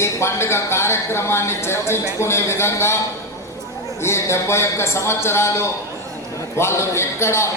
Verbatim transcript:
ఈ పండుగ కార్యక్రమాన్ని చర్చించుకునే విధంగా ఈ డెబ్బై ఒక్క సంవత్సరాలు వాళ్ళు ఎక్కడ